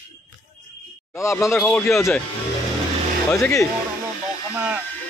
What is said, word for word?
দাদা আপনাদের খবর কি হয়েছে হয়েছে কি?